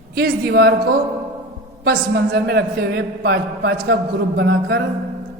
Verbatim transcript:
इस दीवार को पस मंजर में रखते हुए पांच पांच का ग्रुप बनाकर